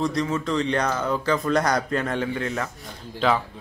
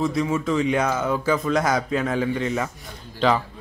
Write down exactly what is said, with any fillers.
ബുദ്ധിമുട്ടും ഇല്ല, ഒക്കെ ഫുള്ള് ഹാപ്പിയാണ് അൽഹംദുലില്ലാ ട്ടാ.